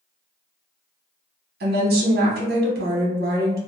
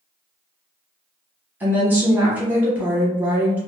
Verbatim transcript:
And then soon after they departed, riding